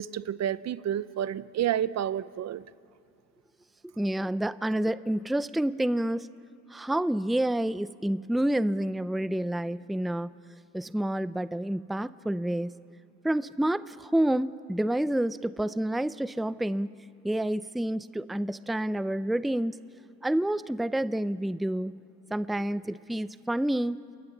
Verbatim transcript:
to prepare people for an A I powered world. Yeah, the another interesting thing is how A I is influencing everyday life in a, a small but impactful ways. From smart home devices to personalized shopping, A I seems to understand our routines almost better than we do. Sometimes it feels funny